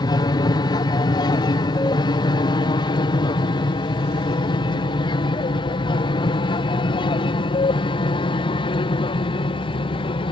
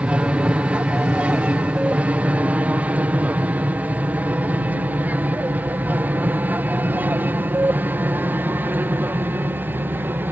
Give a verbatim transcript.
(no speech)